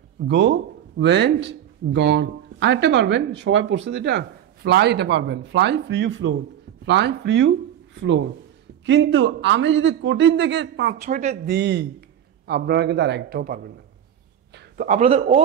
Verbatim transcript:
Go went গন। আরেকটা পারবেন, সবাই পড়ছে যেটা ফ্লাই, এটা পারবেন, fly flew flown, fly flew flown. কিন্তু আমি যদি কঠিন থেকে পাঁচ ছয়টা দিই আপনারা কিন্তু আর একটাও পারবেন না। তো আপনাদের ও